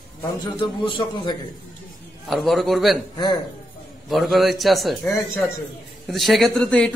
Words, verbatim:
মানুষের তো বহু স্বপ্ন থাকে। আর বড় করবেন? হ্যাঁ, বড় করার ইচ্ছা আছে? হ্যাঁ, ইচ্ছা আছে। কিন্তু সেক্ষেত্রে তো